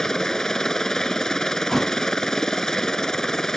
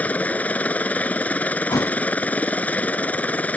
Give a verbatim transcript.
(no speech)